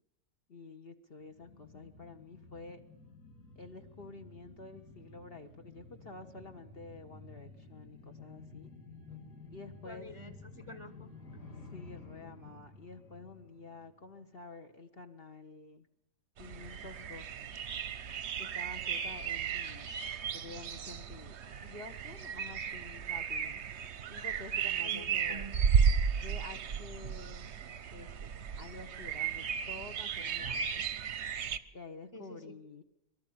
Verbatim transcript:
y YouTube y esas cosas. Y para mí fue el descubrimiento de mi siglo por ahí, porque yo escuchaba solamente One Direction y cosas así. Y One después, Direction sí conozco. sí, re amaba. Y después un día comencé a ver el canal quinientos dos que estaba cerca de M T V, porque iba mucho M T V. Y yo hacía nomás así rápido. Encontré este canal donde V H S, algo así, era donde todo canciones de antes. Y ahí Sí, sí, sí. descubrí